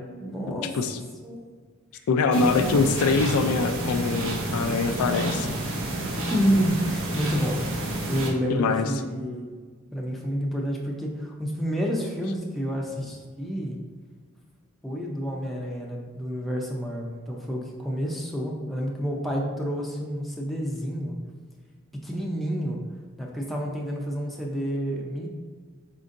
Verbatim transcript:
Nossa. Tipo, surreal, na hora que os três Homem-Aranha aparecem. Hum, muito bom. Eu demais. Que, pra mim foi muito importante porque um dos primeiros filmes que eu assisti foi do Homem-Aranha, né, do universo Marvel. Então foi o que começou. Eu lembro que meu pai trouxe um CDzinho pequenininho, né, porque eles estavam tentando fazer um C D mini